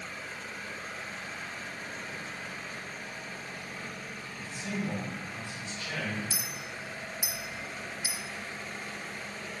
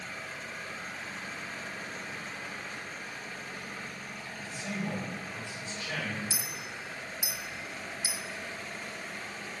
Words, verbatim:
Single, this is Chang.